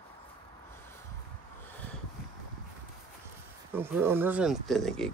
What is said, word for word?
Onko on asentteinenkin